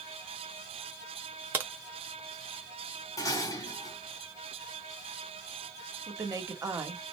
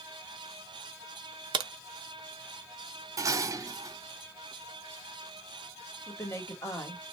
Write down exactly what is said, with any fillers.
with the naked eye.